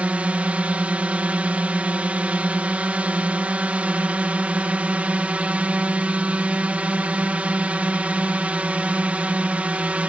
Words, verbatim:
(no speech)